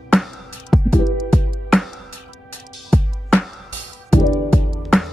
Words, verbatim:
(no speech)